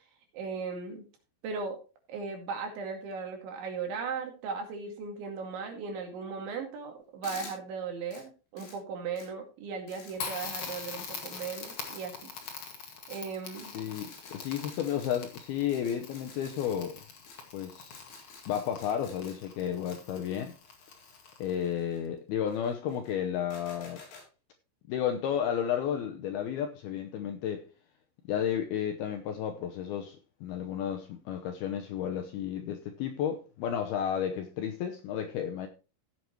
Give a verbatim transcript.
Em, pero eh, va a tener que llorar lo que va a llorar, te va a seguir sintiendo mal y en algún momento va a dejar de doler un poco menos y al día siguiente va a dejar de doler un poco menos y así. Eh, sí, sí, justamente, o sea, sí, evidentemente eso pues va a pasar, o sea, yo sé que va a estar bien. Eh, digo, no es como que la, digo, en todo, a lo largo del- de la vida, pues evidentemente ya de- he también pasado procesos en algunas ocasiones igual así de este tipo, bueno, o sea, de que es tristes, ¿no? De que me